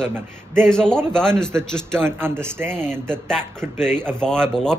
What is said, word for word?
There's a lot of owners that just don't understand that that could be a viable option.